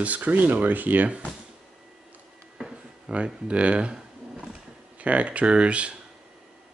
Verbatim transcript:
The screen over here, right, the characters